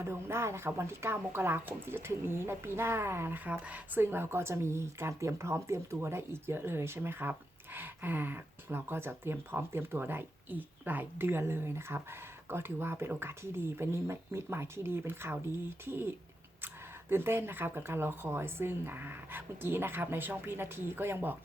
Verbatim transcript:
ดงได้นะคะวันที่เก้ามกราคมที่จะถึงนี้ในปีหน้านะครับซึ่งเราก็จะมีการเตรียมพร้อมเตรียมตัวได้อีกเยอะเลยใช่ไหมครับอ่าเราก็จะเตรียมพร้อมเตรียมตัวได้อีกหลายเดือนเลยนะครับก็ถือว่าเป็นโอกาสที่ดีเป็นมิตรหมายที่ดีเป็นข่าวดีที่ตื่นเต้นนะครับกับการรอคอยซึ่งอ่าเมื่อกี้นะครับในช่องพี่นาทีก็ยังบอก